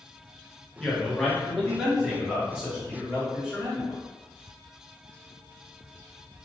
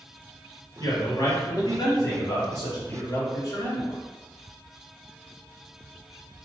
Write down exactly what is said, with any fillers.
You have no right to believe anything about such a leader relative to your memoir.